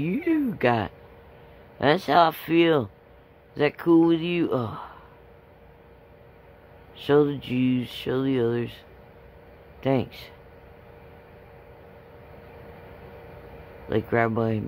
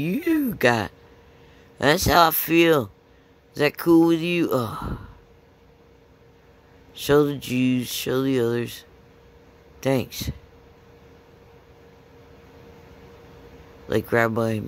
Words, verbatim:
you got. That's how I feel. Is that cool with you? Oh. Show the Jews, show the others. Thanks. Like Rabbi